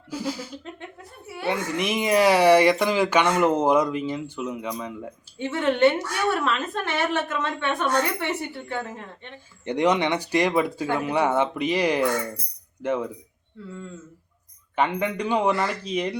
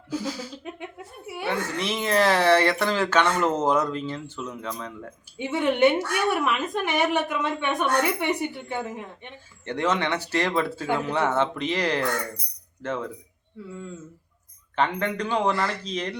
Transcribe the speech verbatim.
நீங்க எத்தனை பேர் கனவுல வளருவீங்கன்னு சொல்லுங்க கமெண்ட்ல. இவரு லென்த்தியா ஒரு மனுஷன் நேர்ல இருக்கிற மாதிரி பேசுற மாதிரியே பேசிட்டு இருக்காருங்க. எதையோ நினைச்சிட்டே படுத்துட்டு இருக்காங்களா, அது அப்படியே இதா வருது. கண்டென்ட்டுமே ஒரு நாளைக்கு